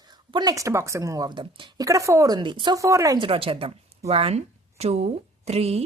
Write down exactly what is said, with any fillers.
ఇప్పుడు నెక్స్ట్ బాక్స్కి మూవ్ అవుదాం. ఇక్కడ ఫోర్ ఉంది, సో ఫోర్ లైన్స్ డ్రా చేద్దాం. One two three